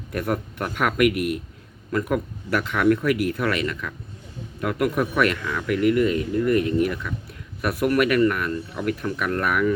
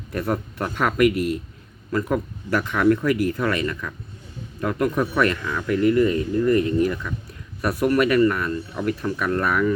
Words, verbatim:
แต่สภาพไม่ดีมันก็ราคาไม่ค่อยดีเท่าไหร่นะครับเราต้องค่อยๆหาไปเรื่อยๆเรื่อยๆอย่างนี้นะครับสะสมไว้นานๆเอาไปทำการล้าง